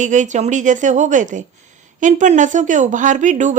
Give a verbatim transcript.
गई चमड़ी जैसे हो गए थे। इन पर नसों के उभार भी डूब